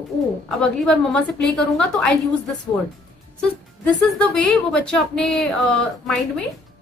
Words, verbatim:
ओ अब अगली बार मम्मा से प्ले करूंगा तो आई use this word. So this is the way वो बच्चा अपने माइंड uh, में